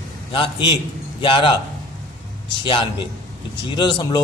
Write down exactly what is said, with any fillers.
यहाँ एक ग्यारह छियानवे, तो जीरो दशमलव